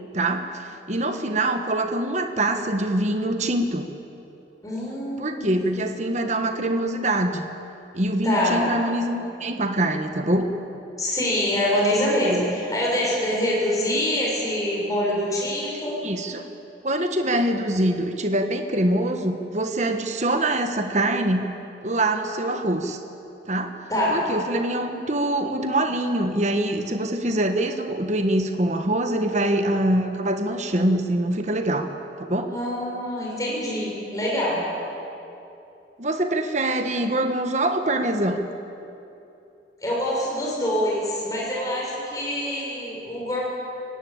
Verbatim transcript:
tá? E no final coloca uma taça de vinho tinto. Hum. Por quê? Porque assim vai dar uma cremosidade. E o vinho tinto Tá. harmoniza muito bem com a carne, tá bom? Sim, harmoniza mesmo. Aí eu deixo de reduzir esse molho do tinto. Isso. Quando tiver reduzido e tiver bem cremoso, você adiciona essa carne lá no seu arroz, tá? Porque o Tá. filé mignon é muito, muito molinho. E aí, se você fizer desde o do início com o arroz, ele vai ah, acabar desmanchando, assim, não fica legal, tá bom? Ah, entendi. Legal. Você prefere gorgonzola ou parmesão? Eu gosto dos dois, mas eu acho que o gorgonzola